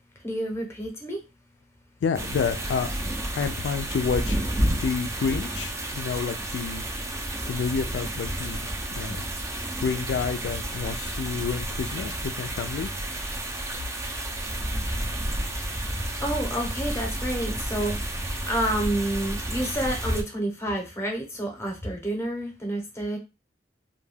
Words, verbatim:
Can you repeat me? Yeah, the uh, I am trying to watch the Grinch. You know, like the the movie about like the um, green guy that wants to ruin Christmas with my family. Oh, okay, that's great. So, um, you said on the twenty-fifth, right? So after dinner, the next day.